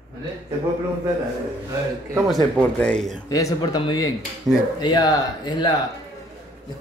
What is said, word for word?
¿Vale? ¿Te puedo preguntar? A ver, ¿qué? ¿Cómo se porta ella? Ella se porta muy bien. Bien. Ella es la...